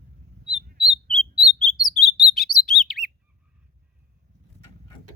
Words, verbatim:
(no speech)